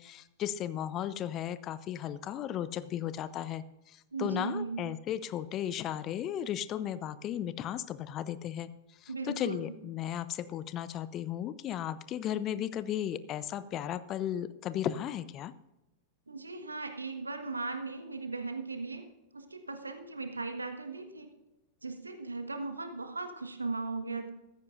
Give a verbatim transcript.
जिससे माहौल जो है काफी हल्का और रोचक भी हो जाता है। तो ना हम्म। ऐसे छोटे इशारे रिश्तों में वाकई मिठास तो बढ़ा देते हैं। तो चलिए बिल्कुल। मैं आपसे पूछना चाहती हूँ कि आपके घर में भी कभी ऐसा प्यारा पल कभी रहा है क्या? जी हाँ, एक बार माँ ने मेरी बहन के लिए उसकी पसंद की मिठाई लाकर दी थी, जिससे घर का माहौल बहुत खुशनुमा हो गया।